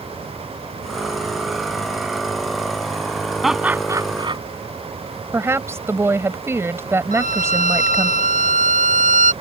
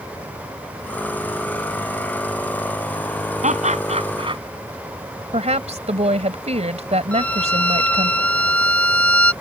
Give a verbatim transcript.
Perhaps the boy had feared that Nackerson might come.